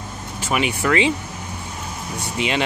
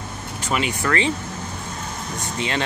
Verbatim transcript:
twenty-three. This is the N